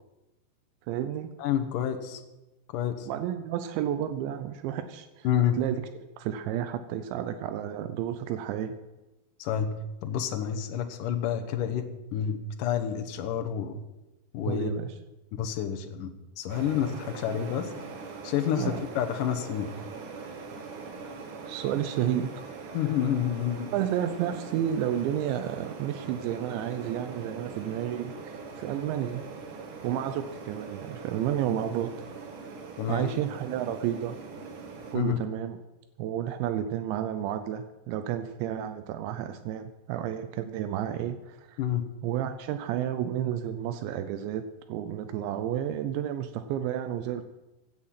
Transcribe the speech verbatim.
فاهمني؟ تمام، كويس، كويس. وبعدين الجواز حلو برضه يعني مش وِحِش، إمم. بتلاقي ليك شريك في الحياة حتى يساعدك على ضغوطات الحياة. صحيح. طب بُص أنا عايز أسألك سؤال بقى كده إيه، من بتاع الHR و قُل و يا باشا. بُص يا باشا، م سؤال ما تضحكش عليه بس، شايف نَفْسك إيه آه. بعد خمس سنين؟ السؤال الشهير. أنا شايف نَفْسي لو الدنيا مشيت زي ما أنا عايز يعني زي ما أنا في دماغي، في ألمانيا ومع زوجتي كمان يعني في ألمانيا ومع مراتي، تمام. عايشين حياة رغيدة، كُلّه اهم. تمام، وإحنا الاتنين معانا المعادلة لو كانت هي يعني ت معاها أسنان أو أيًا كان هي معاها إيه، اهم. وعايشين حياة وبننزل مصر أجازات وبنطلع والدنيا مستقرة يعني وزي ال